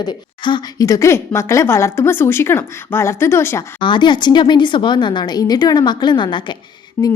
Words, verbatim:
ആ ഇതൊക്കെ മക്കളെ വളർത്തുമ്പോൾ സൂക്ഷിക്കണം. വളർത്തു ദോശ. ആദ്യം അച്ഛൻ്റെ അമ്മേൻ്റെ സ്വഭാവം നന്നാണ്, എന്നിട്ട് വേണം മക്കള് നന്നാക്കാൻ.